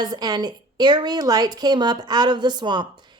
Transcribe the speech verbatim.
An eerie light came up out of the swamp.